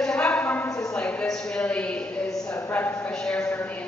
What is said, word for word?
To have conferences like this really is a breath of fresh air for me.